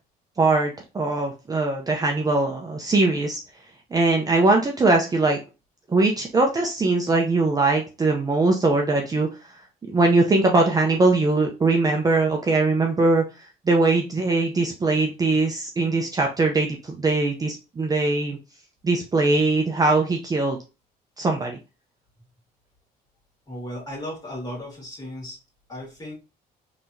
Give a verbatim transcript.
part of uh, the Hannibal uh, series, and I wanted to ask you like which of the scenes like you like the most, or that you when you think about Hannibal you remember, okay, I remember the way they displayed this in this chapter. They dip- they dis- they displayed how he killed somebody. Oh, well, I loved a lot of scenes. I think